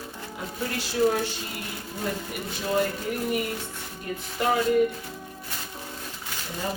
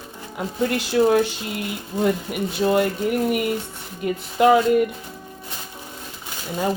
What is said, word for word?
I'm pretty sure she would enjoy getting these to get started. And I